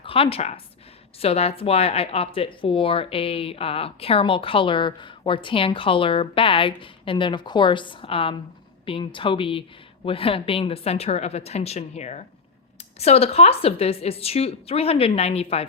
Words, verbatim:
contrast. So that's why I opted for a uh, caramel color or tan color bag. And then of course, um, being Toby, being the center of attention here. So the cost of this is three hundred ninety-five